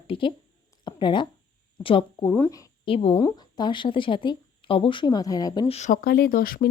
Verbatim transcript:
কার্ডটিকে আপনারা জপ করুন এবং তার সাথে সাথে অবশ্যই মাথায় রাখবেন সকালে দশ মিনিট